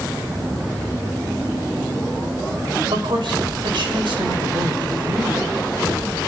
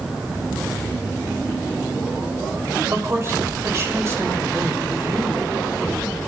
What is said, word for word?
Of course, the chance not to